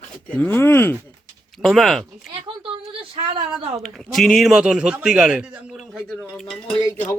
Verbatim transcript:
হুম ওমা এখন তরমুজের স্বাদ আলাদা হবে চিনির মতন সত্যিকারে